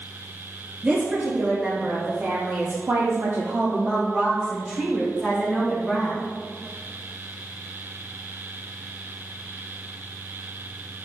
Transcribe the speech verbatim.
This particular member of the family is quite as much at home among rocks and tree roots as in open ground.